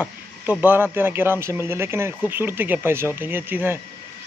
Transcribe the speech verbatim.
तो बारह तेरह के आराम से मिल जाए, लेकिन खूबसूरती के पैसे होते हैं ये चीज़ें।